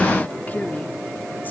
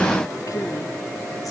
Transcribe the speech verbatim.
(no speech)